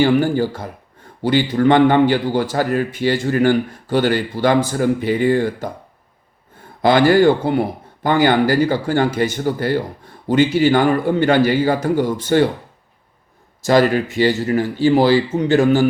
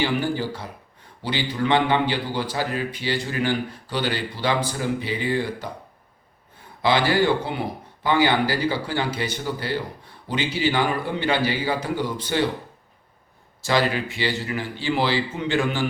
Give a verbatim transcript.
없는 역할, 우리 둘만 남겨두고 자리를 피해주려는 그들의 부담스러운 배려였다. 아니에요 고모, 방해 안 되니까 그냥 계셔도 돼요. 우리끼리 나눌 은밀한 얘기 같은 거 없어요. 자리를 피해주려는 이모의 분별 없는